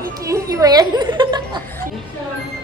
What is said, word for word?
อีเวน